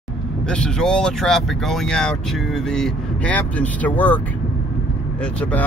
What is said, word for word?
This is all the traffic going out to the Hamptons to work. It's about